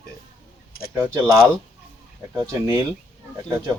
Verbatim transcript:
একটা হচ্ছে লাল, একটা হচ্ছে নীল, একটা হচ্ছে